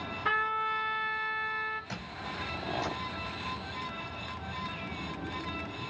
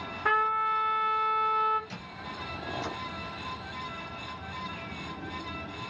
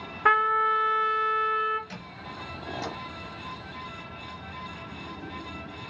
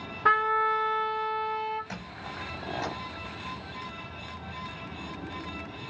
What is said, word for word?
(no speech)